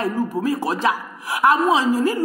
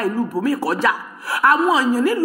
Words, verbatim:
ìlú bòmí kọjá àwọn èèyàn nílùú